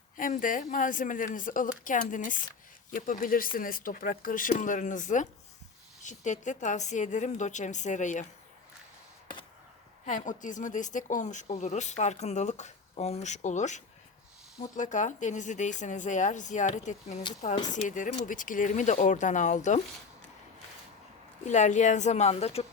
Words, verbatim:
hem de malzemelerinizi alıp kendiniz yapabilirsiniz toprak karışımlarınızı. Şiddetle tavsiye ederim Doçem Sera'yı. Hem otizme destek olmuş oluruz, farkındalık olmuş olur. Mutlaka Denizli'deyseniz eğer ziyaret etmenizi tavsiye ederim. Bu bitkilerimi de oradan aldım. İlerleyen zamanda çok